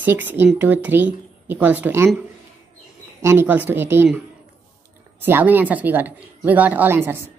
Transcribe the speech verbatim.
six into three equals to n. N equals to eighteen. See how many answers we got? We got all answers.